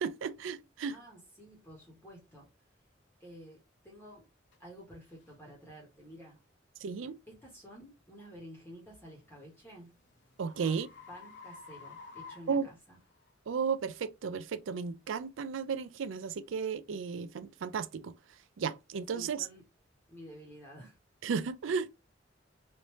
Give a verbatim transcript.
Ah, sí, por supuesto. Eh, tengo algo perfecto para traerte. Mira, Sí, estas son unas berenjenitas al escabeche ok. con pan casero hecho en la Oh, casa. oh, perfecto, perfecto. Me encantan las berenjenas, así que eh, fan- fantástico. Ya, Sí, entonces, son mi debilidad.